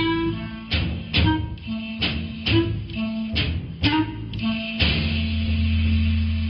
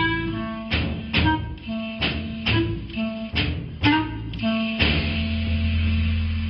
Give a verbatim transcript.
(no speech)